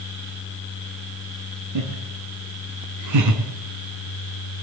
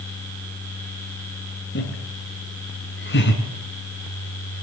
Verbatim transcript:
(no speech)